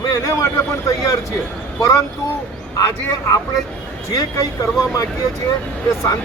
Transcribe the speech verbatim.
અમે એને માટે પણ તૈયાર છીએ, પરંતુ આજે આપણે જે કંઈ કરવા માંગીએ છીએ એ શાંતિ